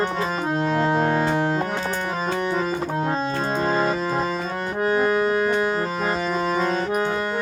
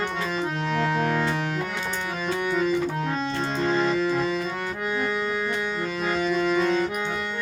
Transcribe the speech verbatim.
(no speech)